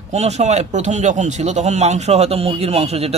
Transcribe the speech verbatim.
কোনো সময় প্রথম যখন ছিল তখন মাংস হয়তো মুরগির মাংস যেটা